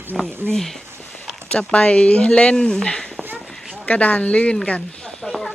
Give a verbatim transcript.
นี่นี่จะไปเล่นกระดานลื่นกัน